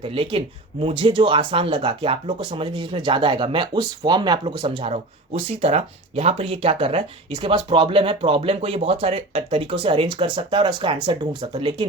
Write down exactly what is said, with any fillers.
थे, लेकिन मुझे जो आसान लगा कि आप लोग को समझ में जिसमें ज़्यादा आएगा, मैं उस फॉर्म में आप लोग को समझा रहा हूँ। उसी तरह यहाँ पर ये क्या कर रहा है, इसके पास प्रॉब्लम है, प्रॉब्लम को ये बहुत सारे तरीकों से अरेंज कर सकता है और इसका आंसर ढूंढ सकता है, लेकिन